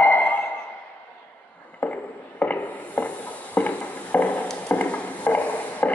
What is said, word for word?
(no speech)